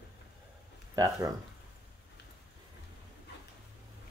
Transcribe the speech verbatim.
bathroom.